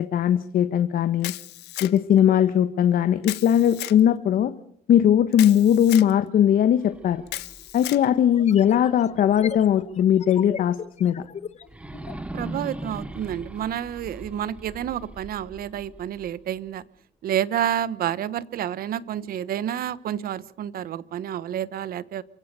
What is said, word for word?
Dance చేయటం కానీ, లేదా సినిమాలు చూడటం గానీ, ఇట్లాగ ఉన్నప్పుడు మీ రోజు మూడు మారుతుంది అని చెప్పారు. అయితే అది ఎలాగా ప్రభావితం అవుతుంది మీ డైలీ టాస్క్స్ మీద? ప్రభావితం అవుతుందండి. మన మనకేదైనా ఒక పని అవ్వలేదా? ఈ పని లేట్ అయిందా? లేదా భార్యాభర్తలు ఎవరైనా కొంచెం ఏదైనా కొంచెం అరుచుకుంటారు. ఒక పని అవ్వలేదా? లేతే